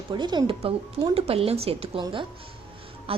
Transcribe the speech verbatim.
பொடி, ரெண்டு பூண்டு பல்லும் சேர்த்துக்கோங்க.